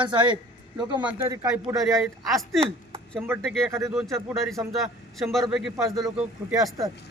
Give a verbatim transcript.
आहेत, लोक म्हणतात काही पुढारी आहेत, असतील शंभर टक्के एखादे दोन चार पुढारी समजा शंभरपैकी पाच दहा लोक खोटे असतात,